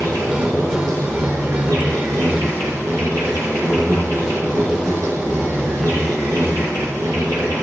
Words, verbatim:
(no speech)